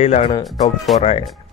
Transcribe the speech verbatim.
ാണ് top four ആയത്.